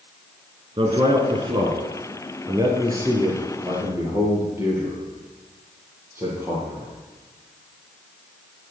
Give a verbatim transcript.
Now dry up the flood, and let me see if I can behold Deirdre, said Parker.